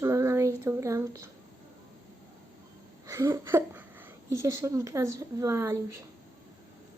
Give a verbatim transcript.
Mam wejść do bramki. I się Szymka wywalił się.